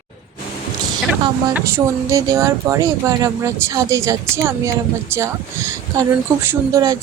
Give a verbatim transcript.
আমার সন্ধে দেওয়ার পরে এবার আমরা ছাদে যাচ্ছি, আমি আর আমার যা, কারণ খুব সুন্দর আজ